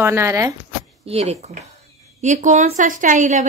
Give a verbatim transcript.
कौन आ रहा है, ये देखो ये कौन सा स्टाइल है